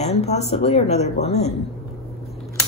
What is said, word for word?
And possibly, or another woman.